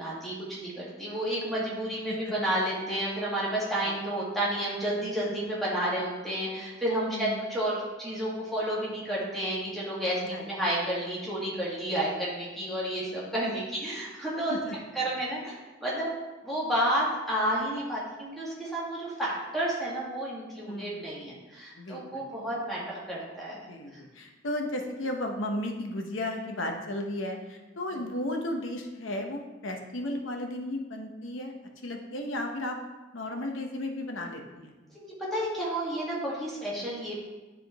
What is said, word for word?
आती, कुछ नहीं करती। वो एक मजबूरी में भी बना लेते हैं, फिर हमारे पास टाइम तो होता नहीं है, हम जल्दी-जल्दी में बना रहे होते हैं। फिर हम शायद कुछ और चीज़ों को फ़ॉलो भी नहीं करते हैं कि चलो गैस बीच में हाई कर ली, चोरी कर ली हाई करने की और ये सब करने की। तो उस चक्कर में ना मतलब वो बात आ ही नहीं पाती, क्योंकि उसके साथ वो जो फैक्टर्स है ना वो इंक्लूडेड हुँ, नहीं है। तो वो बिल्कुल। बहुत मैटर करता है। जी, जी। तो जैसे कि अब मम्मी की गुजिया की बात चल रही है, तो वो जो डिश है वो फेस्टिवल वाले दिन ही बनती है, अच्छी लगती है या फिर आप नॉर्मल डेज़ में भी बना लेती हैं? क्योंकि पता है क्या हो, ये ना बड़ी स्पेशल ये